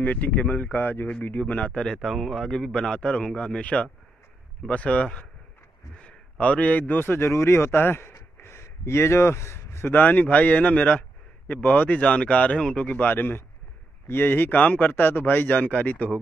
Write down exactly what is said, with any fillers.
Mating camel का जो है वीडियो बनाता रहता हूँ, आगे भी बनाता रहूँगा हमेशा बस। और ये दोस्तों ज़रूरी होता है, ये जो सुदानी भाई है ना मेरा, ये बहुत ही जानकार है ऊँटों के बारे में, ये यही काम करता है तो भाई जानकारी तो होगी।